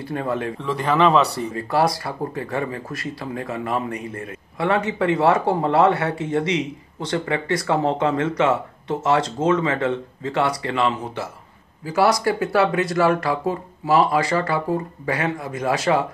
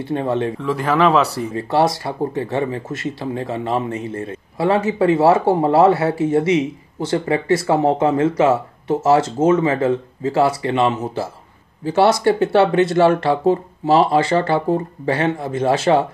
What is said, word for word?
बेचने वाले लुधियाना वासी विकास ठाकुर के घर में खुशी थमने का नाम नहीं ले रही। हालांकि परिवार को मलाल है कि यदि उसे प्रैक्टिस का मौका मिलता तो आज गोल्ड मेडल विकास के नाम होता। विकास के पिता बृजलाल ठाकुर, मां आशा ठाकुर, बहन अभिलाषा